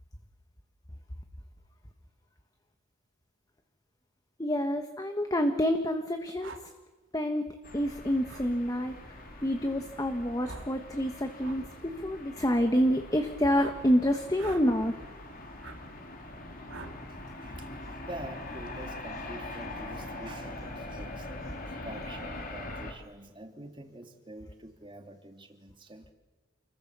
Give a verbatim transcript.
Yes, and content consumption spent is insane. Like videos are watched for three seconds before deciding if they are interesting or not. Yeah, creators compete from those three seconds hooks, caption, transitions, everything is built to grab attention instantly.